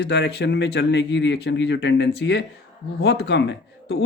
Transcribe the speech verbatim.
इस डायरेक्शन में चलने की रिएक्शन की जो टेंडेंसी है वो बहुत कम है। तो